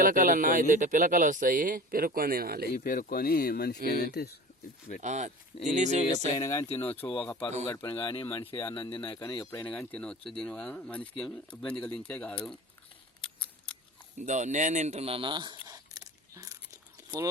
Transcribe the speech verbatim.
పిలకలు అన్న ఇదైతే పిలకలు వస్తాయి, పెరుక్కొని తినాలి. ఈ పెరుక్కొని మనిషికి ఏంటంటే ఎప్పుడైనా కానీ తినవచ్చు. ఒక పరువు గడిపిన కానీ మనిషి అన్నం తిన్నా కానీ ఎప్పుడైనా కానీ తినవచ్చు. దీనివల్ల మనిషికి ఏమి ఇబ్బంది కలిగించే కాదు. నేను తింటున్నానా